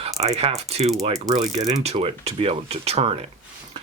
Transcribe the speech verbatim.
I have to like really get into it to be able to turn it.